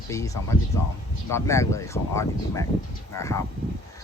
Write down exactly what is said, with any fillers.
ปีสองพันสิบสองล็อตแรกเลยของ All New Max นะครับ